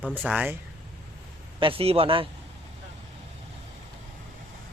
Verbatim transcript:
ปั๊มสายแปดซีบ่อนาย